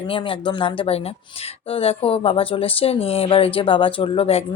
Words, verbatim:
নিয়ে আমি একদম নামতে পারি না। তো দেখো বাবা চলে এসছে নিয়ে, এবার এই যে বাবা চললো ব্যাগ